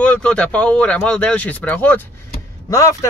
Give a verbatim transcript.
Tot a pa ore, malo delši sprehod. Nafta